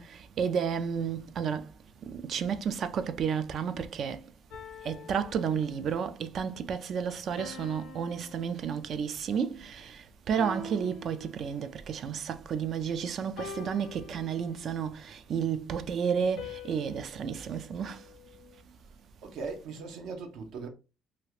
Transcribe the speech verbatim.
ed è... allora, ci mette un sacco a capire la trama perché è tratto da un libro e tanti pezzi della storia sono onestamente non chiarissimi, però anche lì poi ti prende perché c'è un sacco di magia, ci sono queste donne che canalizzano il potere ed è stranissimo, insomma. Ok, mi sono segnato tutto.